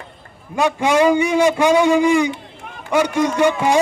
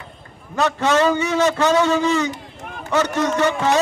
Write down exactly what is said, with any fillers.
ना खाऊंगी ना खाने दूंगी, और जिस जो खाए